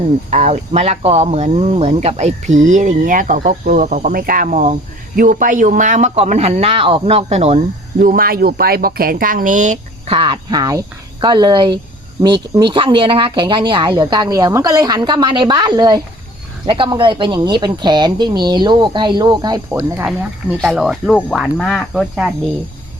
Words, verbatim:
อ่ามะละกอเหมือนเหมือนกับไอ้ผีอะไรเงี้ยเขาก็กลัวเขาก็ไม่กล้ามองอยู่ไปอยู่มาเมื่อก่อนมันหันหน้าออกนอกถนนอยู่มาอยู่ไปบอกแขนข้างนี้ขาดหายก็เลยมีมีข้างเดียวนะคะแขนข้างนี้หายเหลือข้างเดียวมันก็เลยหันเข้ามาในบ้านเลยแล้วก็มันเลยเป็นอย่างนี้เป็นแขนที่มีลูกให้ลูกให้ผลนะคะเนี้ยมีตลอดลูกหวานมากรสชาติดี